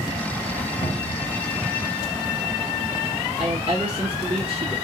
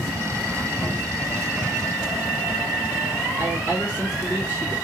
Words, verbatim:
And ever since the beach, she